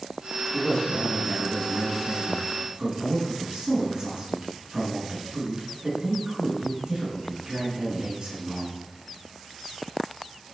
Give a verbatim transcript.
It was well known that it was no treasure, for both were so exhausted from want of food that they could with difficulty drag their legs along.